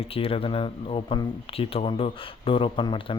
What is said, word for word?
Key ಇರೋದನ್ನು open key ತೊಗೊಂಡು door open ಮಾಡ್ತಾನೆ.